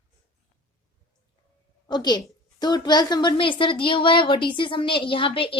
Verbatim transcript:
okay, तो twelfth number में इस तरह दिया हुआ है व्हाट इज दिस, हमने यहाँ पे